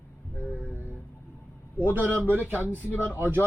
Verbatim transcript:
Ee, o dönem böyle kendisini ben acayip